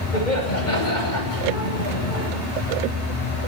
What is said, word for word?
(no speech)